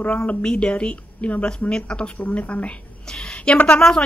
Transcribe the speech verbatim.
kurang lebih dari lima belas menit atau sepuluh menitan deh. Yang pertama langsung